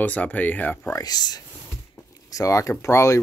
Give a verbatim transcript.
I pay half price. So I could probably